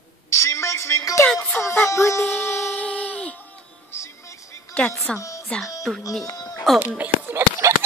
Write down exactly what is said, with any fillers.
quatre cents abonnés. quatre cents abonnés. Oh, merci, merci, merci.